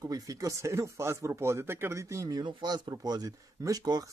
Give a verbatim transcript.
Que o Benfica, eu sei, não faz propósito. Acreditem em mim, eu não faço propósito. Mas corre